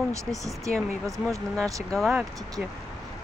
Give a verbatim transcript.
Солнечной системы и, возможно, нашей галактики.